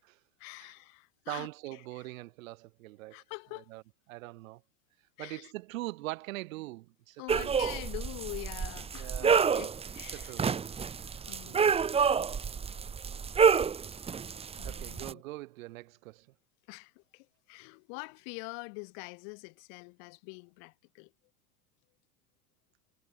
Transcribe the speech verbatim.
Sounds so boring and philosophical, right? I don't, I don't know, but it's the truth. What can I do? It's the What truth. can I do? Yeah. Yeah, it's the truth. Okay, go go with your next question. Okay. What fear disguises itself as being practical?